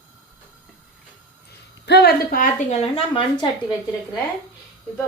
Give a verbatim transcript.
இப்போ வந்து பார்த்தீங்கன்னா மண் சட்டி வச்சிருக்கிறேன். இப்போ